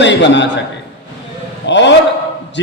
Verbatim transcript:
नहीं बना सके। और